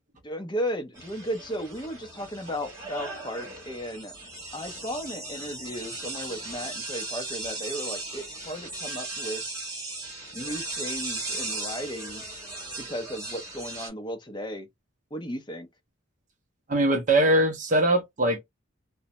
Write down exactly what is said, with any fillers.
Doing good, doing good. So we were just talking about South Park, and I saw in an interview somewhere with Matt and Trey Parker that they were like, it's hard to come up with new things in writing because of what's going on in the world today. What do you think? I mean, with their setup, like